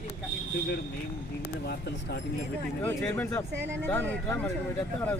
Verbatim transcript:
chairman sir